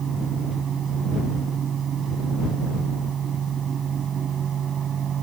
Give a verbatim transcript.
(no speech)